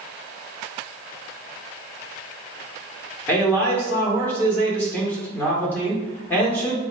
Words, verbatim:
A livestock horse is a distinguished novelty and should